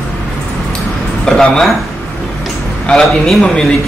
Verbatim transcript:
Pertama, alat ini memiliki